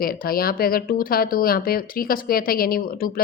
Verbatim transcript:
Square था। यहाँ पे अगर टू था तो यहाँ पे थ्री का स्क्वायर था, यानी टू प्लस